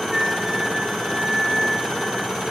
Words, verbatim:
(no speech)